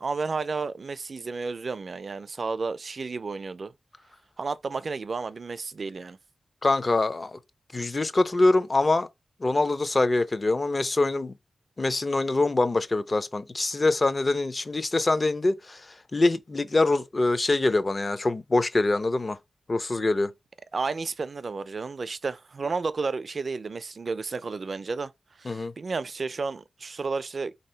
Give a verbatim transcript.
Ama ben hala Messi izlemeyi özlüyorum ya. Yani sahada şiir gibi oynuyordu. Hatta makine gibi ama bir Messi değil yani. Kanka yüzde yüz katılıyorum ama Ronaldo da saygı hak ediyor. Ama Messi oyunu Messi'nin oynadığı oyun bambaşka bir klasman. İkisi de sahneden indi. Şimdi ikisi de sahneden indi. Lig, ligler ru- e, şey geliyor bana ya. Çok boş geliyor, anladın mı? Ruhsuz geliyor. E, Aynı İspanyollar da var canım da işte. Ronaldo o kadar şey değildi. Messi'nin gölgesine kalıyordu bence de. Hı hı. Bilmiyorum işte şu an şu sıralar işte